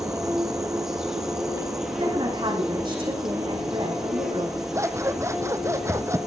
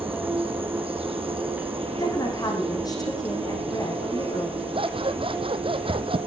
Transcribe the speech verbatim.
Then an Italian which took in a bread in the brook.